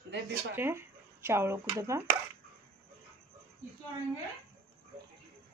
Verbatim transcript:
चावल को देवा